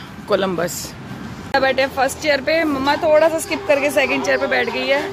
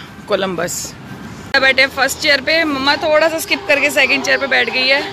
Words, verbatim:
Columbus. बैठे first chair पे, मम्मा थोड़ा सा स्किप करके सेकंड चेयर पे बैठ गई है।